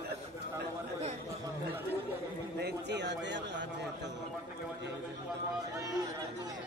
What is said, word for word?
Ricci hotel hotel.